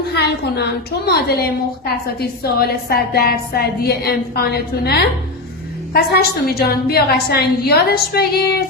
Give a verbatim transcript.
حل کنم. چون معادله مختصاتی سوال صد درصدی امتحانتونه، پس هشتمی جان بیا قشنگ یادش بگیر.